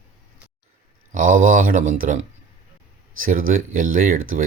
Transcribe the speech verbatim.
ஆவாகன மந்திரம். சிறிது எல்லை எடுத்து வை.